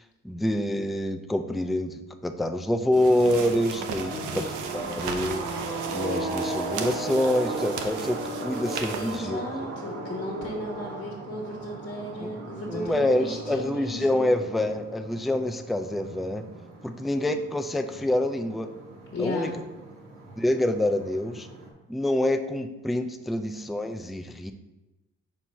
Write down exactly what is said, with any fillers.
de cumprir, de cantar os louvores, de participar nas, nas celebrações, portanto, é uma pessoa que cuida ser religioso. Que não tem nada a ver com a verdadeira, mas a religião é vã, a religião nesse caso é vã, porque ninguém consegue friar a língua. Yeah. A única de agradar a Deus não é cumprindo tradições e ritos